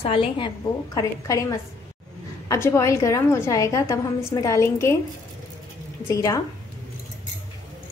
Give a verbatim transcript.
मसाले हैं वो खड़े खड़े मस अब जब ऑयल गर्म हो जाएगा तब हम इसमें डालेंगे ज़ीरा,